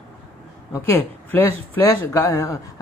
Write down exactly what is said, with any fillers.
Okay, flash flash uh,